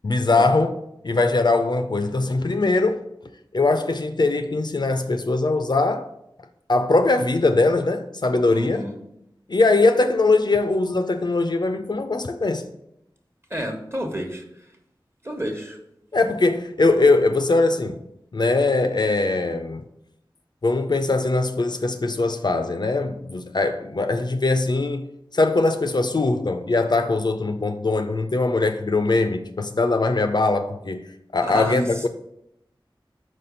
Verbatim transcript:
bizarro e vai gerar alguma coisa. Então, assim, primeiro, eu acho que a gente teria que ensinar as pessoas a usar a própria vida delas, né? Sabedoria. E aí a tecnologia, o uso da tecnologia vai vir como uma consequência. É, talvez. Talvez. É, porque eu, eu, você olha assim, né? É, vamos pensar assim nas coisas que as pessoas fazem, né? A gente vê assim, sabe quando as pessoas surtam e atacam os outros no ponto do ônibus? Não tem uma mulher que virou meme, tipo, a cidade dá mais minha bala, porque a, alguém atacou.